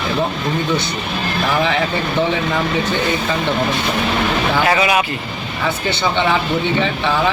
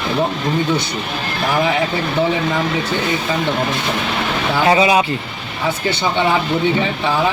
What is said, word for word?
এবং ভূমিদস্যু তারা এক এক দলের নাম বেছে এই কাণ্ড ঘটন করে। এখন আজকে সকাল আট ঘটিকায় তারা